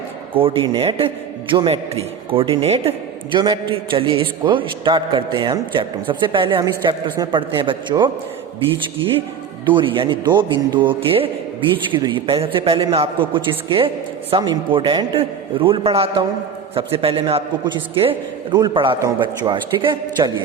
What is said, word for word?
Coordinate geometry, coordinate geometry. चलिए इसको start करते हैं हम चैप्टर में। सबसे पहले हम इस चैप्टर में पढ़ते हैं बच्चों बीच की दूरी, यानी दो बिंदुओं के बीच की दूरी। पहले सबसे पहले मैं आपको कुछ इसके सम इम्पोर्टेंट रूल पढ़ाता हूँ। सबसे पहले मैं आपको कुछ इसके रूल पढ़ाता हूँ बच्चों आज, ठीक है। चलिए